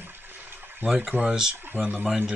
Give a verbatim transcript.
Likewise, when the mind